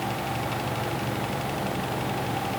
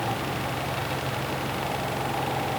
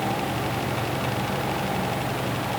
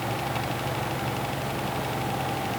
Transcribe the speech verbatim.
(no speech)